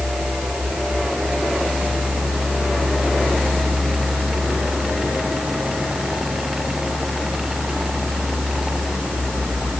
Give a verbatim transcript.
(no speech)